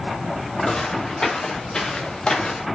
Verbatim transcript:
(no speech)